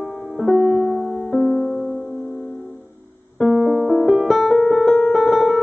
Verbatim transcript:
(no speech)